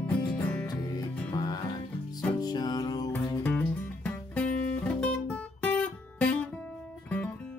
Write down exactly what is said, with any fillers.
Don't take my sunshine away.